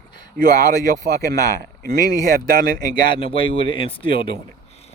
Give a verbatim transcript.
you're out of your fucking mind. Many have done it and gotten away with it and still doing it.